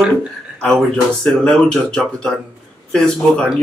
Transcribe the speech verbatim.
I will just say, let me just drop it on Facebook and